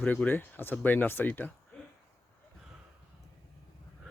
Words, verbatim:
ঘুরে ঘুরে আসাদ ভাই নার্সারিটা।